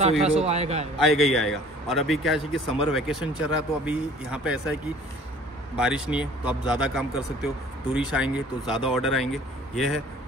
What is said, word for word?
तो आएगा आएगा ही आएगा। और अभी क्या है कि समर वेकेशन चल रहा है, तो अभी यहाँ पे ऐसा है कि बारिश नहीं है, तो आप ज़्यादा काम कर सकते हो। टूरिस्ट आएंगे तो ज़्यादा ऑर्डर आएंगे, ये है।